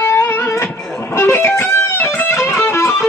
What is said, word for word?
(no speech)